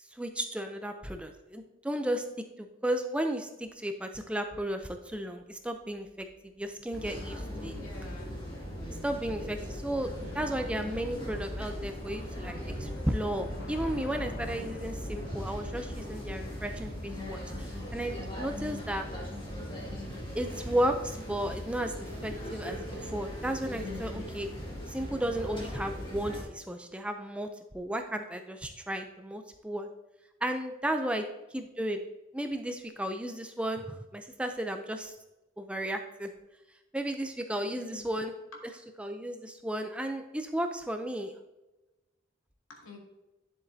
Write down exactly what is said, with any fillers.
switch to another product. Don't just stick to, because when you stick to a particular product for too long, it stop being effective. Your skin get used to it. Yeah. It stop being effective. So that's why there are many products out there for you to like explore. Even me, when I started using Simple, I was just using their refreshing face wash, and I noticed that it works, but it's not as effective as before. That's when I thought, okay, Simple doesn't only have one face wash; they have multiple. Why can't I just try the multiple one? And that's what I keep doing. Maybe this week I'll use this one. My sister said I'm just overreacting. Maybe this week I'll use this one. Next week I'll use this one, and it works for me.